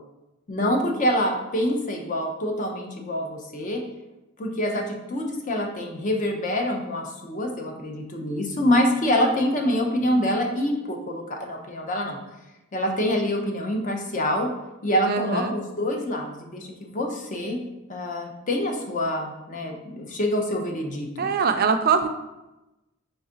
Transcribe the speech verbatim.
Não porque ela pensa igual, totalmente igual a você, porque as atitudes que ela tem reverberam com as suas, eu acredito nisso, mas que ela tem também a opinião dela e por colocar não, a opinião dela não. Ela tem ali a opinião imparcial e ela coloca Aham. os dois lados e deixa que você, hã, tenha a sua, né, chega ao seu veredito. É, ela ela corre